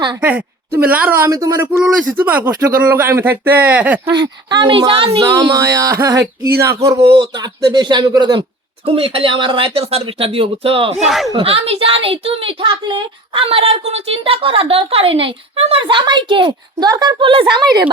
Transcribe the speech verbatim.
তুমি লারো আমি তোমার পুলো লইছি তোমার কষ্ট করার লোক আমি থাকতে আমি জানি জামায়া কি না করবো তাতে বেশি আমি করে দেন তুমি খালি আমার রাতের সার্ভিসটা দিও বুঝছো আমি জানি তুমি থাকলে আমার আর কোনো চিন্তা করার দরকারই নাই আমার জামাইকে দরকার পড়লে জামাই রে